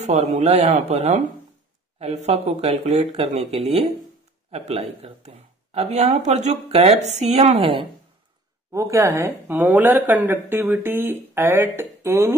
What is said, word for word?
Formula यहाँ पर हम अल्फा को कैलकुलेट करने के लिए अप्लाई करते हैं। अब यहाँ पर जो कैप्सियम है वो क्या है, मोलर कंडक्टिविटी एट एनी